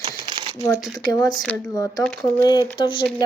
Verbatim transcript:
От таке от свердло. То коли то вже для